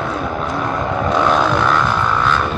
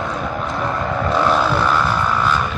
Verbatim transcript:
(no speech)